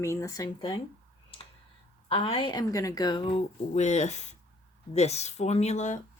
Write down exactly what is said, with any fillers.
mean the same thing. I am going to go with this formula